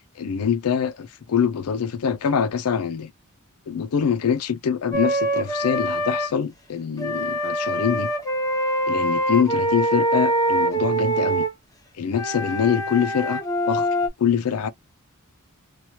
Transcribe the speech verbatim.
ان انت في كل البطولات اللي فاتت بتكلم على كاس العالم للانديه، البطوله ما كانتش بتبقى بنفس التنافسيه اللي هتحصل ال- بعد شهرين دي، لان اتنين وتلاتين فرقه الموضوع جد قوي. المكسب المالي لكل فرقه ضخم، كل فرقه